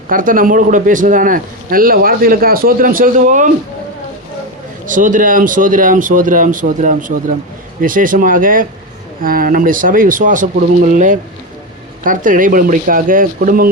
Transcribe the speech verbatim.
கர்த்தர் நம்மோடு கூட பேசுனதான நல்ல வார்த்தைகளுக்காக சோத்திரம் செலுத்துவோம். சோதரம் சோதரம் சோதரம் சோதரம் சோதரம். விசேஷமாக நம்முடைய சபை விசுவாச குடும்பங்களில் கர்த்தர் இடைபடும்படிக்காக குடும்பங்கள்